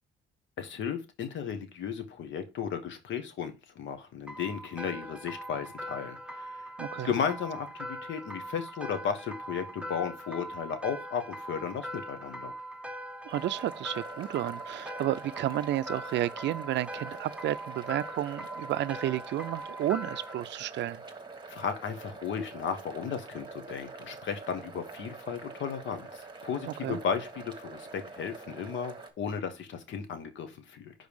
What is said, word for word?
Es hilft, interreligiöse Projekte oder Gesprächsrunden zu machen, in denen Kinder ihre Sichtweisen teilen. Okay. Gemeinsame Aktivitäten wie Feste oder Bastelprojekte bauen Vorurteile auch ab und fördern das Miteinander. Ah, das hört sich ja gut an. Aber wie kann man denn jetzt auch reagieren, wenn ein Kind abwertende Bemerkungen über eine Religion macht, ohne es bloßzustellen? Frag einfach ruhig nach, warum das Kind so denkt und sprecht dann über Vielfalt und Toleranz. Positive Okay. Beispiele für Respekt helfen immer, ohne dass sich das Kind angegriffen fühlt.